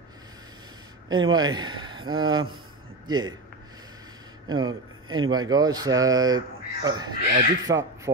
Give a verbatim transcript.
Anyway, uh, yeah. Uh, anyway, guys, uh, I, I did find